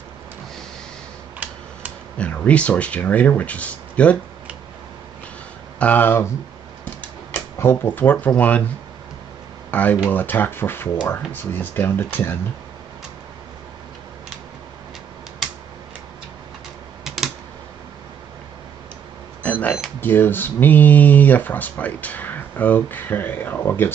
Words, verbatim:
And a resource generator, which is good. Um, Hope will thwart for one. I will attack for four. So he's down to ten. And that gives me a frostbite. Okay, I'll get